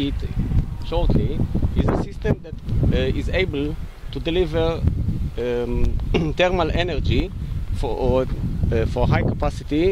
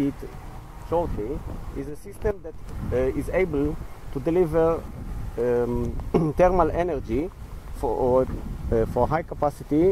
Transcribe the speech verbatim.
It shortly is a system that uh, is able to deliver um, thermal energy for, uh, for high capacity